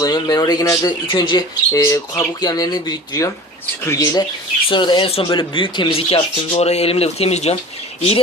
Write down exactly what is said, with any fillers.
Ben oraya genelde ilk önce e, kabuk yemlerini biriktiriyorum süpürgeyle. Sonra da en son böyle büyük temizlik yaptığımda orayı elimle temizliyorum. İyi de